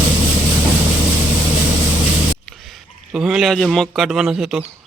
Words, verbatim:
તો ફેમિલી આજે મગ કાઢવાના છે, તો